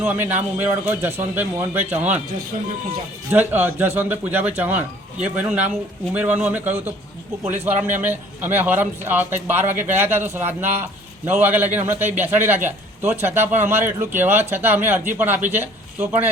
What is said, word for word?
અમે નામ ઉમેરવાનું કહું જસવંતભાઈ મોહનભાઈ ચૌહાણ જસવંતભાઈ પૂજાભાઈ ચૌહાણ એ ભાઈનું નામ ઉમેરવાનું અમે કહ્યું તો પોલીસવાળાને અમે અમે હરામ કંઈક બાર વાગે ગયા હતા તો રાતના નવ વાગે લગીને હમણાં ત્યાં બેસાડી રાખ્યા તો છતાં પણ અમારે એટલું કહેવા છતાં અમે અરજી પણ આપી છે તો પણ